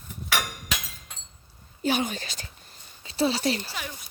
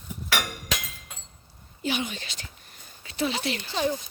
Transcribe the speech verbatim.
Ihan oikeesti. Vittu älä teillä.